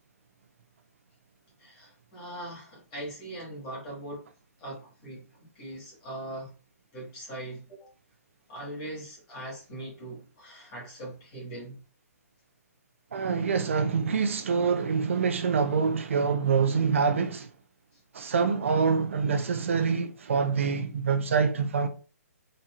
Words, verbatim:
Ah, I see. And what about a quickies uh, website? Always ask me to accept even. Uh, yes, uh, cookies store information about your browsing habits. Some are necessary for the website to function.